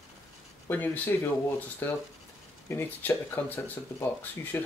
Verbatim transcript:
When you receive your water still, you need to check the contents of the box. You should